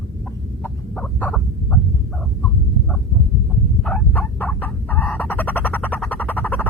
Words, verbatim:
(no speech)